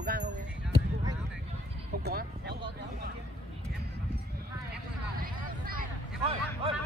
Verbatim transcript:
Vang không nhé? Không có. Em có.